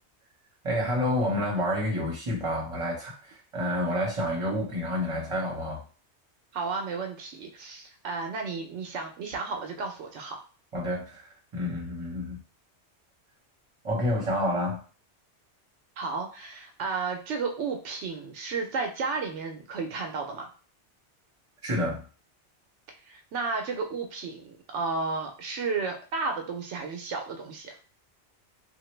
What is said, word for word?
哎，Hello，我们来玩儿一个游戏吧。我来猜，嗯、我来想一个物品，然后你来猜，好不好？好啊，没问题。呃，那你你想你想好了就告诉我就好。好的，嗯，OK，我想好了。好，啊、这个物品是在家里面可以看到的吗？是的，那这个物品呃是大的东西还是小的东西啊？